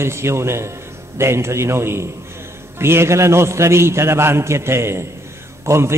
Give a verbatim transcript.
dentro di noi. Piega la nostra vita davanti a te. Confessiamo